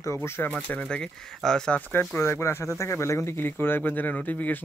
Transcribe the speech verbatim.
তো অবশ্যই আমার চ্যানেলটাকে সাবস্ক্রাইব করে রাখবেন আর সাথে থাকা বেল আইকনটি ক্লিক করে রাখবেন যেন নোটিফিকেশন